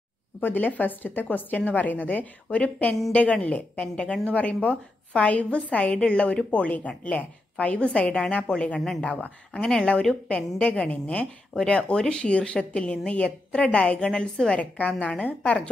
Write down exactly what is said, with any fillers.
അപ്പോൾ ഇതിലെ ഫസ്റ്റത്തെ ക്വസ്റ്റ്യൻ എന്ന് പറയുന്നത് ഒരു പെൻറ്റഗണിൽ, പെൻറ്റഗൺ എന്ന് പറയുമ്പോൾ ഫൈവ് സൈഡ് ഉള്ള ഒരു പോളിഗൺ അല്ലേ, ഫൈവ് സൈഡാണ് ആ പോളിഗണിന് ഉണ്ടാവുക. അങ്ങനെയുള്ള ഒരു പെൻറ്റഗണിന് ഒരു ഒരു ശീർഷത്തിൽ നിന്ന് എത്ര ഡയഗണൽസ് വരയ്ക്കാം എന്നാണ് പറഞ്ഞു.